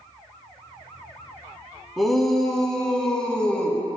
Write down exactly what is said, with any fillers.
Ooh!